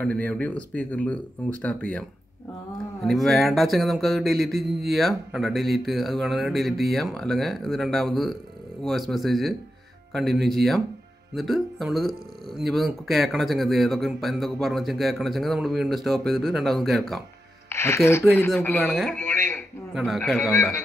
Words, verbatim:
Continue സ്പീക്കറിൽ നമുക്ക് start ചെയ്യാം. ഇനിയിപ്പോൾ വേണ്ട വെച്ചെങ്കിൽ നമുക്കത് ഡിലീറ്റ് ചെയ്യാം. കണ്ട ഡിലീറ്റ് അത് വേണമെങ്കിൽ ഡിലീറ്റ് ചെയ്യാം. അല്ലെങ്കിൽ ഇത് രണ്ടാമത് വോയിസ് മെസ്സേജ് കണ്ടിന്യൂ ചെയ്യാം. എന്നിട്ട് നമ്മൾ ഇനിയിപ്പോൾ നമുക്ക് കേൾക്കണം വെച്ചെങ്കിൽ ഇത് ഏതൊക്കെ എന്തൊക്കെ പറഞ്ഞു വെച്ചാൽ കേൾക്കണം വെച്ചെങ്കിൽ നമ്മൾ വീണ്ടും സ്റ്റോപ്പ് ചെയ്തിട്ട് രണ്ടാമത് കേൾക്കാം. അത് കേട്ട് കഴിഞ്ഞിട്ട് നമുക്ക് വേണമെങ്കിൽ വേണ്ട കേൾക്കാം. വേണ്ട